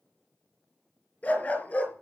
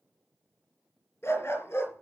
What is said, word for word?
(no speech)